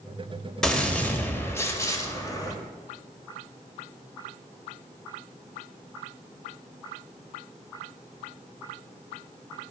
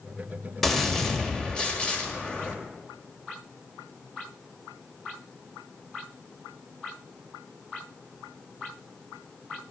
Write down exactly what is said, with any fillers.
(no speech)